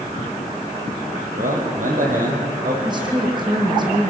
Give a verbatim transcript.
History of clones may